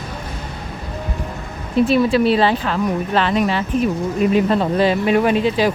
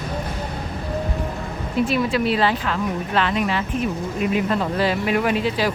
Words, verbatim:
จริงๆมันจะมีร้านขาหมูร้านหนึ่งนะที่อยู่ริมริมถนนเลยไม่รู้วันนี้จะเจอ